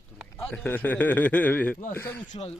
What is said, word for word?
Hadi uçur. Ulan sen uçur hadi.